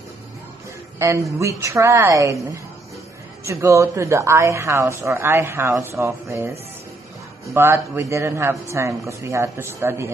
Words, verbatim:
And we tried to go to the iHouse or iHouse office, but we didn't have time because we had to study